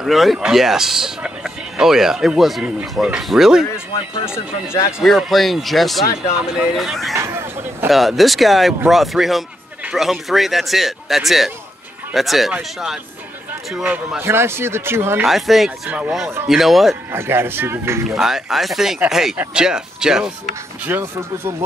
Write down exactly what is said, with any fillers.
Really? Yes. Oh yeah. It wasn't even close. Really? There is one person from Jackson. We were playing Jesse. Got dominated. Uh, this guy brought three home, home three. That's it. That's it. That's it. I shot two over my. Can I see the two hundred? I think. I see my wallet. You know what? I gotta see the video. I I think. Hey, Jeff. Jeff. Jennifer was a